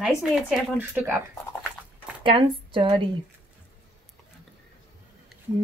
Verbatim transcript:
Reiß mir jetzt hier einfach ein Stück ab. Ganz dirty.